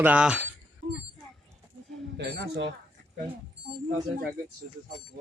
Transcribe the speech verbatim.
的。对，那时候跟到这家跟池子差不多。